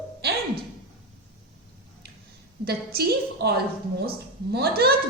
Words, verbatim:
end. The chief almost murdered